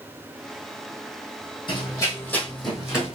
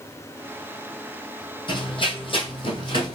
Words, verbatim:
(no speech)